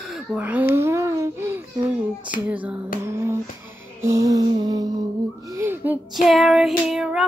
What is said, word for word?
to the carry hero.